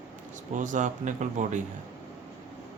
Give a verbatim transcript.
suppose अपने कोल body है,